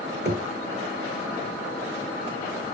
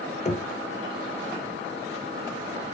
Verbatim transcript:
(no speech)